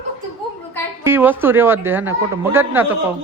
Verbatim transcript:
વસ્તુ રેવા દે હે ને ખોટું મગજ ના તપાવ.